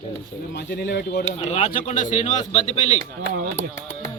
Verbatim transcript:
Rachakonda Srinivas Baddipalli.